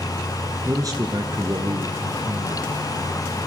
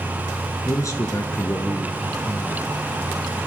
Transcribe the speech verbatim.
Let us go back to what we were